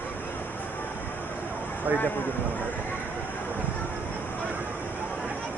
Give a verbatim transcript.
और ये देखो कितना